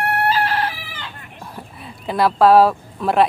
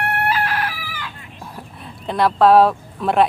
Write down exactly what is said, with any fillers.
Kenapa merak